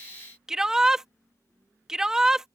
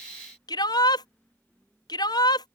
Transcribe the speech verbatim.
Get off! Get off!